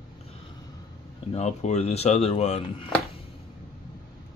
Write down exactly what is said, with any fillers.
And I'll pour this other one.